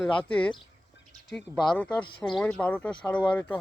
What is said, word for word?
রাতে ঠিক বারোটার সময় বারোটা সাড়ে বারোটা